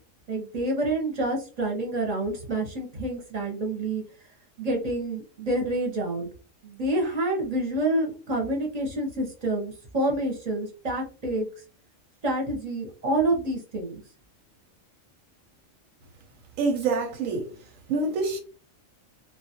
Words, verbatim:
Like they weren't just running around smashing things randomly, getting their rage out. They had visual communication systems, formations, tactics, strategy, all of these things. Exactly. No, the